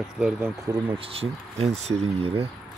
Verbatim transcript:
Ayaklardan korumak için en serin yere